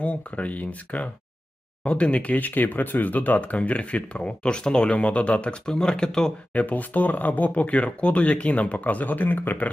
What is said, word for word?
Українська. Годинники ейч кей працюють з додатком WearFit Pro, тож встановлюємо додаток з Play Market, Apple Store або по кю ар-коду, який нам показує годинник при першому